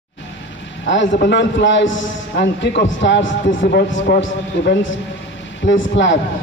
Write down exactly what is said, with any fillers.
As the balloon flies and kickoff starts this sports events, please clap.